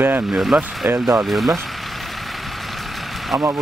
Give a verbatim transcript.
beğenmiyorlar. Elde alıyorlar. Ama bu